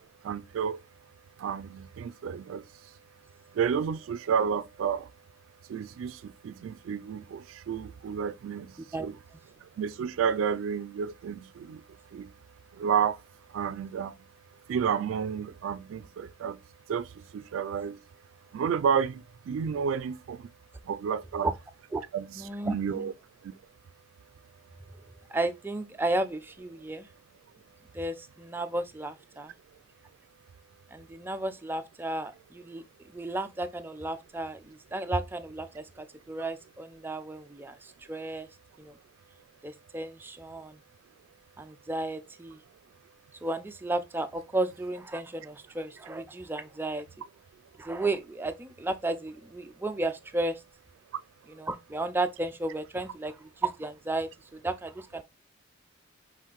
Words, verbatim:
can help and things like that. There is also social laughter. So it's used to fit into a group or show politeness. So in a social gathering, you just tend to okay, laugh and uh, feel among and things like that. It helps to socialize. And what about you? Do you know any form of laughter that's Mm, from your I think I have a few here. There's nervous laughter, and the nervous laughter, you we laugh. That kind of laughter is that, that kind of laughter is categorized under when we are stressed. You know, there's tension, anxiety. So, and this laughter occurs during tension or stress to reduce anxiety. It's a way, I think laughter is a, we, when we are stressed, you know, we are under tension, we're trying to like reduce the anxiety. So that kind, those kind